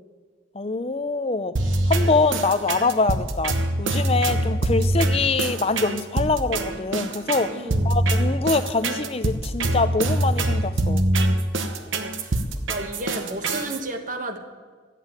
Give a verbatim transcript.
오, 한번 나도 알아봐야겠다. 요즘에 좀 글쓰기 많이 연습하려고 그러거든. 그래서 아, 농구에 관심이 이제 진짜 너무 많이 생겼어. 그러니까 이게 뭐 쓰는지에 따라